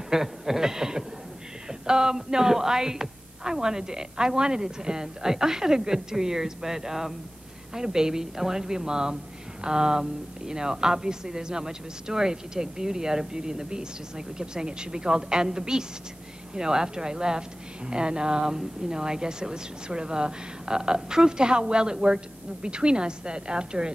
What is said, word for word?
um, no, I, I wanted to, I wanted it to end. I, I had a good two years, but um, I had a baby. I wanted to be a mom. Um, you know, obviously there's not much of a story if you take Beauty out of Beauty and the Beast. Just like we kept saying, it should be called And the Beast, you know, after I left. Mm-hmm. And, um, you know, I guess it was sort of a, a, a proof to how well it worked between us that after it